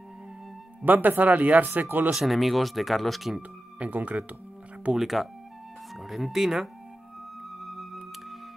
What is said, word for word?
va a empezar a aliarse con los enemigos de Carlos quinto, en concreto la República Florentina